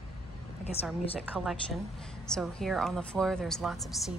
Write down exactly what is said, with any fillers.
I guess our music collection. So here on the floor, there's lots of C